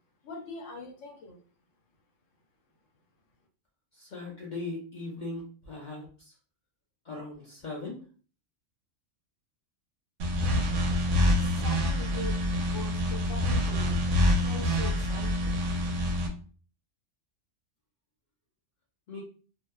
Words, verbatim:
What day are you thinking? Saturday evening, perhaps around seven. Saturday works perfectly for me. I'm so excited. Me